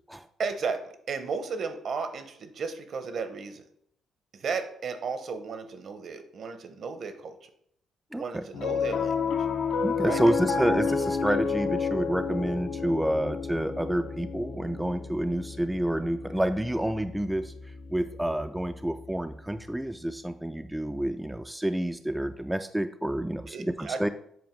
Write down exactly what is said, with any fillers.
Exactly. And most of them are interested just because of that reason. That and also wanting to know their wanting to know their culture, wanting Okay. to know their language, Okay. right? So is this a is this a strategy that you would recommend to uh to other people when going to a new city or a new coun- like do you only do this with uh going to a foreign country? Is this something you do with, you know, cities that are domestic or, you know, s- It, different I states?